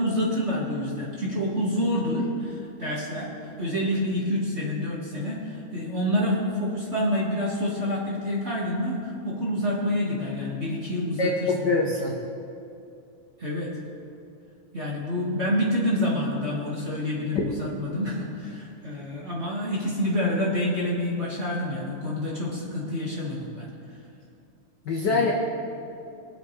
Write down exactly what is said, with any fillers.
uzatırlar bu yüzden. Çünkü okul zordur dersler. Özellikle ilk üç sene, dört sene. E, onlara fokuslanmayıp biraz sosyal aktiviteye kaydetmek okul uzatmaya gider. Yani bir iki yıl uzatırsın. Evet. Yani bu ben bitirdim zamanında, onu söyleyebilirim, uzatmadım. e, ama ikisini bir arada dengelemeyi başardım yani. Bu konuda çok sıkıntı yaşamadım ben. Güzel.